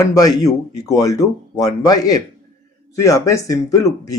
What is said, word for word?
One by you equal to one by F. तो यहाँ पे सिंपल भी